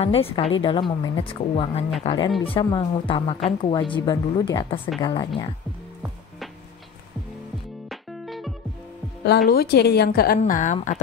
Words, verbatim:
Pandai sekali dalam memanage keuangannya. Kalian bisa mengutamakan kewajiban dulu di atas segalanya. Lalu ciri yang keenam atau